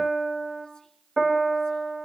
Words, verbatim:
(no speech)